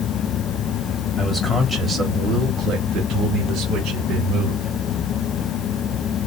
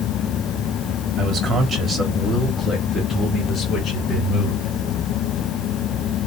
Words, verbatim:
I was conscious of the little click that told me the switch had been moved.